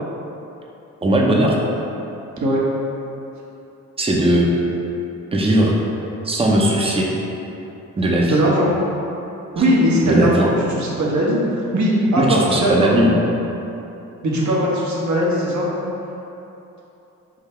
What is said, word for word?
Pour moi, le bonheur, Ouais. c'est de vivre sans me soucier de la De vie, l'argent. Oui, mais si t'as de de la l'argent, vie. tu te soucies pas de la vie. Oui, à Oui, tu te part, je suis soucies pas de la d'accord. vie. Mais tu peux avoir des soucis de maladie, c'est ça?